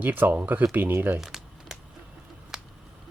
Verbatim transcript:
ยี่สิบสองก็คือปีนี้เลย